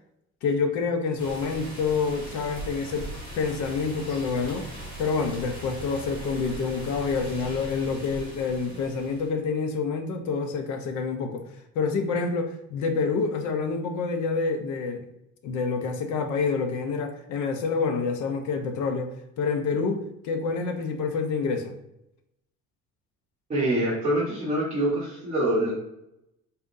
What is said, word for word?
que yo creo que en su momento Chávez tenía ese pensamiento cuando ganó, pero bueno, después todo se convirtió en un caos y al final lo, en lo que el, el pensamiento que él tenía en su momento, todo se, se cambió un poco. Pero sí, por ejemplo, de Perú, o sea, hablando un poco de ya de, de, de lo que hace cada país, de lo que genera, en Venezuela, bueno, ya sabemos que es el petróleo, pero en Perú, ¿qué, cuál es la principal fuente de ingreso? Eh, actualmente, si no me equivoco, es lo, lo